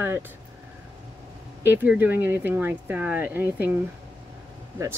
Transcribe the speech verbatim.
But if you're doing anything like that, anything that's